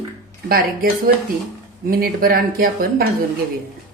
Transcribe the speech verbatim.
बारीक गॅसवरती मिनिटभर आणखी आपण भाजून घेऊया.